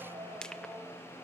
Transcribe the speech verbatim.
(no speech)